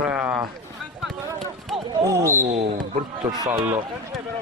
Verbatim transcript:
Uh, brutto il fallo.